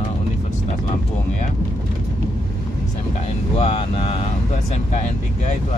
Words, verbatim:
Universitas Lampung ya, S M K N dua. Nah untuk S M K N tiga itu